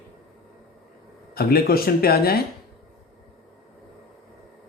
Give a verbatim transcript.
अगले क्वेश्चन पे आ जाएं।